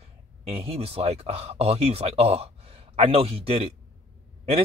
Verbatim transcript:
And he was like, oh, he was like, oh, I know he did it. And